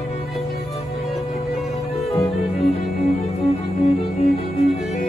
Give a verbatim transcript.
(no speech)